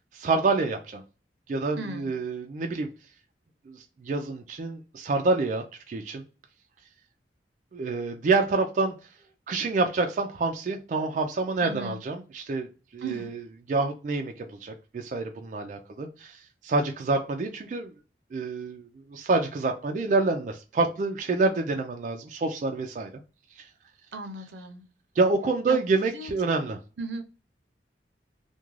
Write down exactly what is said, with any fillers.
Sardalya yapacağım ya da, Hımm. eee, ne bileyim, yazın için sardalya ya Türkiye için. Eee, diğer taraftan kışın yapacaksam hamsi. Tamam, hamsi ama Hı nereden hı. alacağım? İşte, eee, yahut ne yemek yapılacak vesaire bununla alakalı. Sadece kızartma değil çünkü, eee, sadece kızartmayla ilerlenmez. Farklı şeyler de denemen lazım, soslar vesaire. Anladım. Ya, o konuda Ya, yemek sizin için önemli. Hı hı.